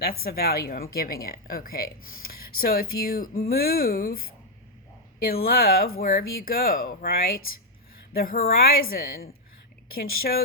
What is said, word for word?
That's the value I'm giving it. Okay. So if you move in love wherever you go, right? The horizon can show